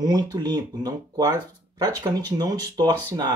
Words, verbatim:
muito limpo, não, quase, praticamente não distorce nada.